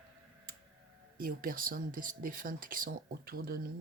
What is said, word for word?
et aux personnes défuntes qui sont autour de nous.